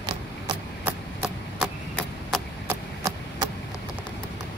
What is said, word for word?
(no speech)